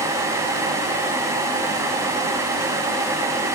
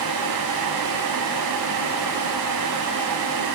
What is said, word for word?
(no speech)